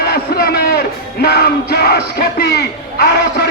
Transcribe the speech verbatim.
ইসলামের নাম যশ খ্যাতি আরো